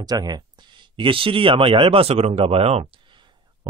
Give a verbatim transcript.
짱짱해. 이게 실이 아마 얇아서 그런가 봐요.